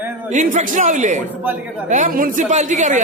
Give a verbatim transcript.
Infection ആവില്ലേ? മുനിസിപ്പാലിറ്റിക്ക് അറിയാം.